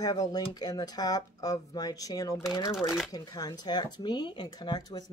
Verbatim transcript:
I have a link in the top of my channel banner where you can contact me and connect with me.